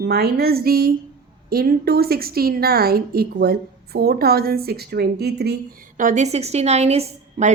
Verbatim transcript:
minus D into sixty-nine equal four thousand six hundred twenty-three. Now this sixty-nine is multiplied